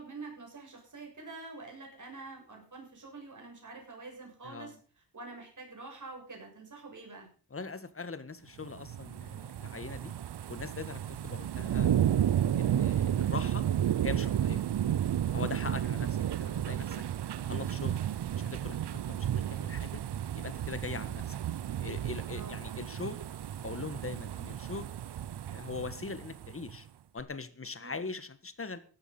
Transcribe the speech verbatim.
منك نصيحة شخصية كده وقال لك أنا قرفان في شغلي وأنا مش عارف أوازن خالص آه. وأنا محتاج راحة وكده، تنصحه بإيه بقى؟ والله للأسف أغلب الناس في الشغل أصلًا العيّنة دي، والناس ديّة أنا كنت باقول لها إن الراحة هي مش رفاهية، هو ده حقك على نفسك، أنت هتلاقي نفسك خلّصت شغل مش هتاكل مش هتعمل أي حاجة، يبقى أنت كده جاي على نفسك. آآ ال آآ يعني الشغل باقول لهم دايمًا إن الشغل هو وسيلة لإنك تعيش، هو أنت مش مش عايش عشان تشتغل،